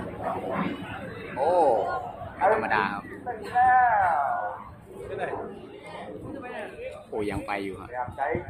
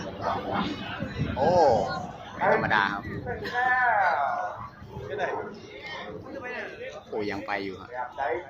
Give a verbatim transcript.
โอ้ไม่ธรรมดาครับโอ้ยังไปอยู่ครับ